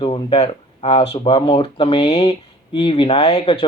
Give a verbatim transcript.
ఉంటారు. ఆ శుభముహూర్తమే ఈ వినాయక చవితి.